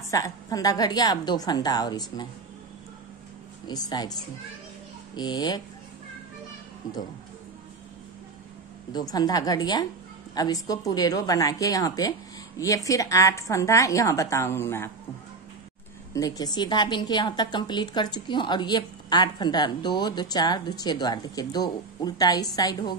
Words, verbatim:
फंदा घट गया, अब दो फंदा और इसमें इस साइड से एक दो दो फंदा घट गया। अब इसको पूरे रो बना के यहाँ पे ये फिर आठ फंदा यहाँ बताऊंगी मैं आपको। देखिए सीधा बिन के यहाँ तक कंप्लीट कर चुकी हूँ और ये आठ फंदा, दो दो चार दो छह दो आठ। देखिए दो उल्टा इस साइड हो